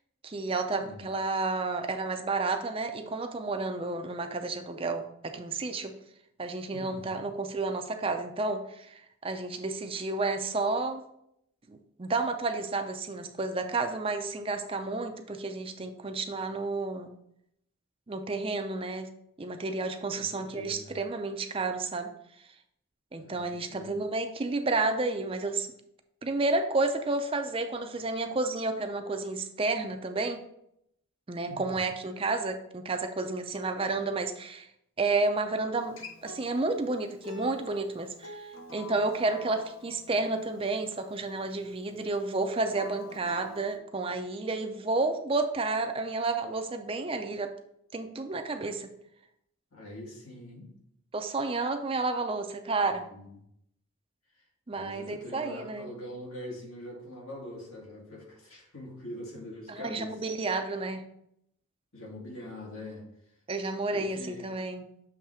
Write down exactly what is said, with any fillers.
Que ela tá, que Uhum. ela era mais barata, né? E como eu tô morando numa casa de aluguel aqui no sítio, a gente ainda não Uhum. tá, não construiu a nossa casa. Então, a gente decidiu é só dar uma atualizada assim nas coisas da casa, mas sem gastar muito, porque a gente tem que continuar no, no terreno, né? E material de Com construção aqui é certeza. extremamente caro, sabe? Então a gente tá dando Uhum. uma equilibrada aí, mas eu, primeira coisa que eu vou fazer quando eu fizer minha cozinha, eu quero uma cozinha externa também, né? Como é Uhum. aqui em casa, aqui em casa a cozinha assim na varanda, mas é uma varanda assim, é muito bonito aqui, muito bonito mesmo. Então eu quero que ela fique externa também, só com janela de vidro, e eu vou fazer a bancada com a ilha e vou botar a minha lava-louça bem ali, já tem tudo na cabeça. Aí sim, hein? Tô sonhando com minha lava-louça, cara. Uhum. Já tá Mas é se isso aí, preparando para né? alugar um lugarzinho já com lava-louça, já para ficar tranquilo, sem dor de Ai, já cabeça. mobiliado, né? Já mobiliado, é. Eu já morei assim Porque também.